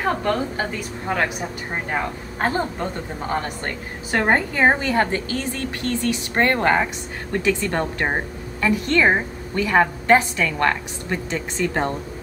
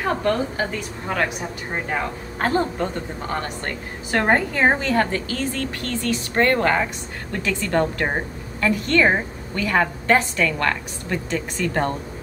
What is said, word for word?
How both of these products have turned out. I love both of them, honestly. So right here we have the Easy Peasy Spray Wax with Dixie Belle Dirt, and here we have Best Dang Wax with Dixie Belle